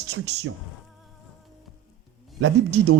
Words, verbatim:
destruction. La Bible dit dans